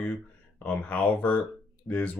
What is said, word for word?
Um, however, it is